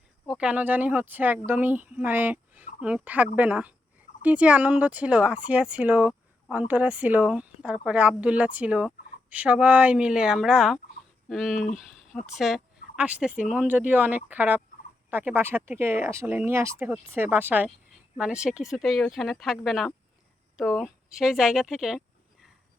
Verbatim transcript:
ও কেন জানি হচ্ছে একদমই মানে থাকবে না। কী যে আনন্দ ছিল, আসিয়া ছিল, অন্তরা ছিল, তারপরে আবদুল্লাহ ছিল, সবাই মিলে আমরা হচ্ছে আসতেছি। মন যদিও অনেক খারাপ, তাকে বাসার থেকে আসলে নিয়ে আসতে হচ্ছে বাসায়, মানে সে কিছুতেই ওইখানে থাকবে না। তো সেই জায়গা থেকে